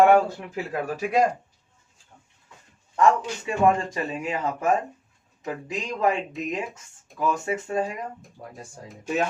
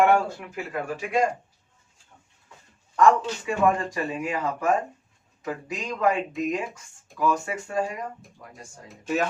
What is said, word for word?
उसमें फिल कर दो, ठीक है। अब उसके बाद जब चलेंगे यहाँ पर तो D by D x cos x रहेगा माइनस साइन, तो यहाँ